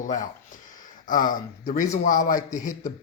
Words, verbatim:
out. Um, the reason why I like to hit the